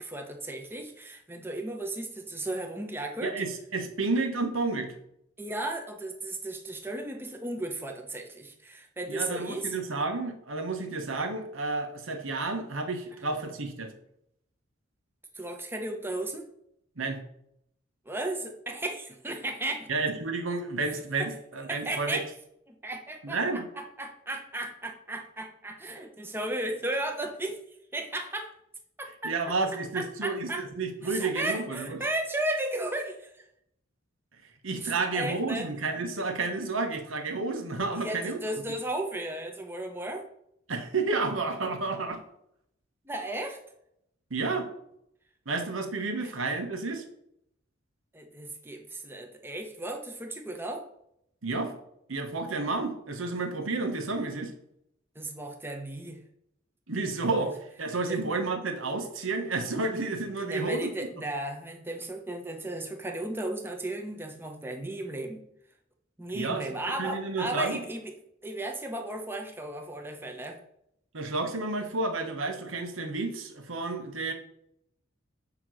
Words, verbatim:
vor tatsächlich, wenn da immer was ist, das da so Ja, herumklackelt. es, es bingelt und bongelt. Ja, und das, das, das, das stelle ich mir ein bisschen ungut vor tatsächlich. Wenn das Ja, so da muss ich dir ist, sagen, äh, da muss ich dir sagen, äh, seit Jahren habe ich darauf verzichtet. du tragst keine Unterhosen? Nein. Was? Ja, Entschuldigung, wenn's, wenn's, äh, wenn's vorweg. Nein, Das habe ich jetzt so ja noch nicht. ja, was, ist das zu, ist das nicht prüde genug, oder was? Entschuldigung. Ich trage Echt Hosen, nicht. keine, Sor keine Sorge, ich trage Hosen, aber Ja, keine das, das Unterhosen. hoffe ich ja jetzt einmal einmal. Ja, aber, Na echt? ja, weißt du, was wie befreiend das ist? Äh, Das gibt's nicht. Echt? Wow, das fühlt sich gut an. Ja, ihr fragt den Mann, er soll es mal probieren und dir sagen, wie es ist. Das macht er nie. Wieso? Er soll sich im Walmart nicht ausziehen, er soll die, nur die Ja, wenn ich den, Hosen. na, wenn dem sagt, der, der, der soll keine Unterhosen anziehen, das macht er nie im Leben. Nie im Ja, Leben. das kann ich dir Aber, nur aber ich, sagen. ich, ich werde es ihm mal vorschlagen, auf alle Fälle. Dann schlag's ihm mal vor, weil du weißt, du kennst den Witz von dem